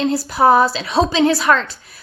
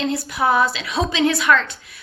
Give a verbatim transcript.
in his paws and hope in his heart,